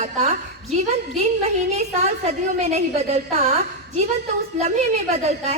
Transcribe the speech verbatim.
जीवन दिन महीने साल सदियों में नहीं बदलता, जीवन तो उस लम्हे में बदलता है